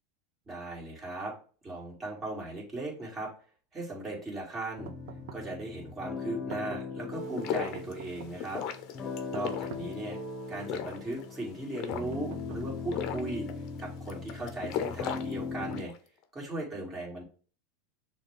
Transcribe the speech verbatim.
ได้เลยครับลองตั้งเป้าหมายเล็กๆนะครับให้สำเร็จทีละขั้นก็จะได้เห็นความคืบหน้าแล้วก็ภูมิใจในตัวเองนะครับนอกจากนี้เนี่ยการจดบันทึกสิ่งที่เรียนรู้หรือว่าพูดคุยกับคนที่เข้าใจเส้นทางเดียวกันเนี่ยก็ช่วยเติมแรงมัน